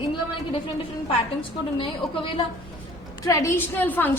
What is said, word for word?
ఇందులో మనకి different different patterns కూడా ఉన్నాయి. ఒకవేళ ట్రెడిషనల్ ఫంక్షన్